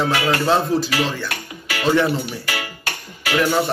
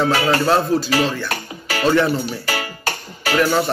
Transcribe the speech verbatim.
Marna di ba vote lọ́ọ̀rìà ọ̀rìà nọ mẹ́ ọ̀rìà náà